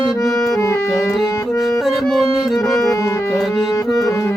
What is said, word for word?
দুঃখ কারে কই, আরে মনের দুঃখ কারে কই।